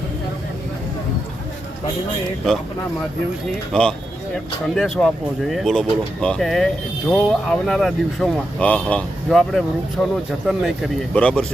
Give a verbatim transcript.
એક આપના માધ્યમથી હા એક સંદેશો આપવો જોઈએ. બોલો બોલો. કે જો આવનારા દિવસોમાં હા હા જો આપણે વૃક્ષોનું જતન નહીં કરીએ બરાબર છે